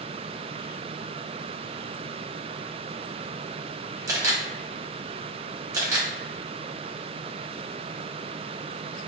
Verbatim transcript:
(no speech)